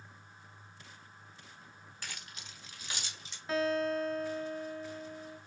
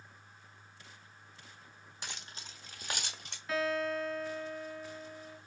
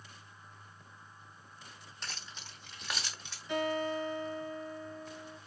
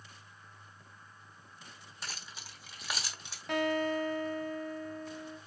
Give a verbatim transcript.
(no speech)